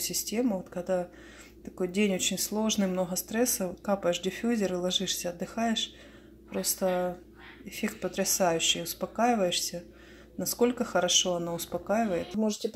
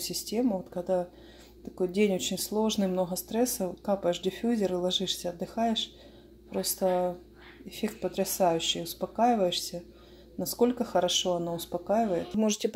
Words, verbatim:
систему. Вот когда такой день очень сложный, много стресса, вот капаешь диффьюзер и ложишься, отдыхаешь, просто эффект потрясающий, успокаиваешься. Насколько хорошо оно успокаивает. Можете